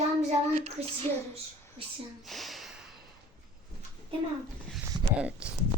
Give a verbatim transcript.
Zaman zaman kısıyoruz ışığını. Değil mi? Evet.